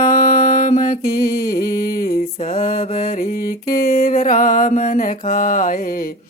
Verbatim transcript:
राम की सबरी के राम न खाए।